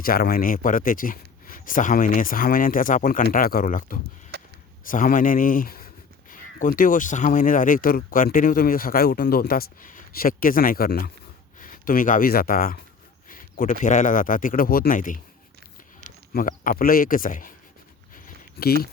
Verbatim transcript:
चार महिने, परत त्याचे सहा महिने सहा महिन्याने त्याचा आपण कंटाळा करू लागतो. सहा महिन्यांनी कोणतीही गोष्ट सहा महिने झाले तर कंटिन्यू तुम्ही सकाळी उठून दोन तास शक्यच नाही करणं. तुम्ही गावी जाता, कुठे फिरायला जाता, तिकडं होत नाही ते. मग आपलं एकच आहे की